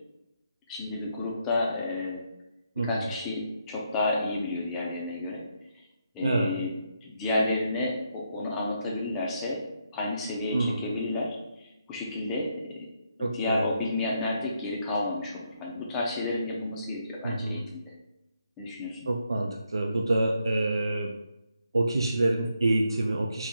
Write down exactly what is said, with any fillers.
Şimdi bir grupta, eee, Hı birkaç hı. kişi çok daha iyi biliyor diğerlerine göre. Evet. Eee, diğerlerine o onu anlatabilirlerse aynı Hı seviyeye hı. çekebilirler. Bu şekilde, eee, Çok diğer o doğru. bilmeyenler de geri kalmamış olur. Hani, bu tarz şeylerin yapılması gerekiyor Hı bence hı. eğitimde. Ne düşünüyorsun? Çok mantıklı. Bu da, eee, o kişilerin eğitimi, o kişi